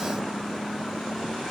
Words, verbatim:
(no speech)